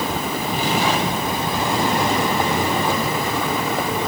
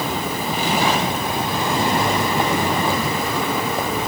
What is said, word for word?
(no speech)